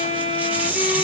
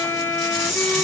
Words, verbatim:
(no speech)